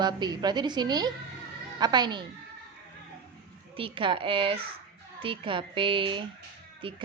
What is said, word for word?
Babi. Berarti di sini apa ini? tiga S, tiga P, tiga